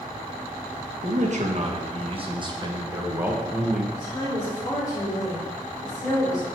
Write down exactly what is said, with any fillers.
The rich are not at ease in spending their wealth, only the time was far too late. The snow was